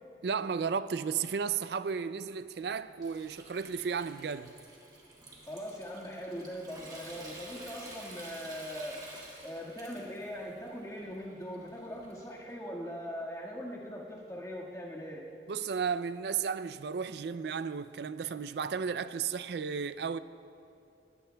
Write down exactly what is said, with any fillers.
لا ما جربتش، بس في ناس صحابي نزلت هناك وشكرت لي فيه يعني بجد. خلاص يا عم حلو ده يبقى نجربه. طب انت اصلا آه، آه، بتعمل ايه يعني؟ بتاكل ايه اليومين دول؟ بتاكل اكل صحي ولا يعني قول لي كده بتفطر ايه وبتعمل ايه؟ بص انا من الناس يعني مش بروح جيم يعني والكلام ده، فمش بعتمد الاكل الصحي قوي.